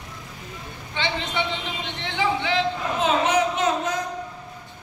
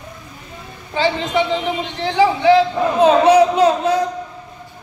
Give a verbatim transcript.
Prime Minister Narendra Modi ji, long live! Long live! Long live!